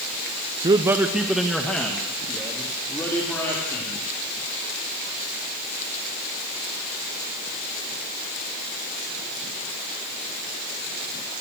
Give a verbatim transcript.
You had better keep it in your hand. Ready for action.